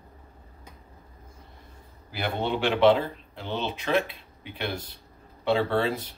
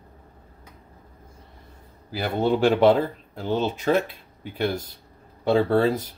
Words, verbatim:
We have a little bit of butter, and a little trick, because butter burns